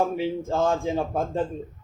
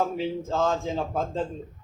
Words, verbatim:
in charge అయిన పద్ధతులు